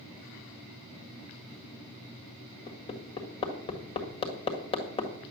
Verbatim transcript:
(no speech)